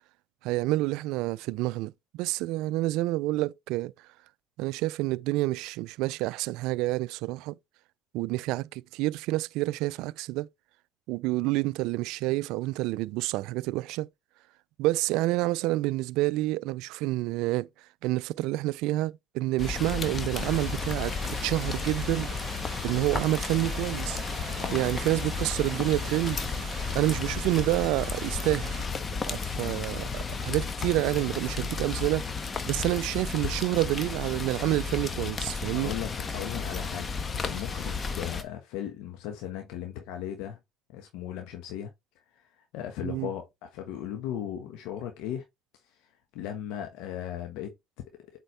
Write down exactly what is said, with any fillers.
هيعملوا اللي إحنا في دماغنا، بس يعني أنا زي ما أنا باقول لك أنا شايف إن الدنيا مش مش ماشية أحسن حاجة يعني بصراحة، وإن في عك كتير، في ناس كتيرة شايفة عكس ده، وبيقولوا لي أنت اللي مش شايف أو أنت اللي بتبُص على الحاجات الوحشة. بس يعني أنا مثلًا بالنسبة لي أنا باشوف إن إن الفترة اللي إحنا فيها إن مش معنى إن العمل بتاعك اتشهر جدًا إن هو عمل فني كويس، يعني في ناس بتكسّر الدنيا trend، أنا مش باشوف إن ده يستاهل. فحاجات كتيرة يعني م مش هادّيك أمثلة، بس أنا مش شايف إن الشهرة دليل على إن العمل الفني كويس، فاهمني؟ هاقول لك هاقول لك على حاجة. المخرج آه، في المسلسل اللي أنا كلمتك عليه ده اسمه لام شمسية. آه، في إمم. اللقاء فبيقولوا له شعورك إيه لما آه، بقيت